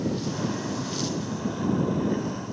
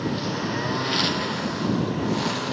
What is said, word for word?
(no speech)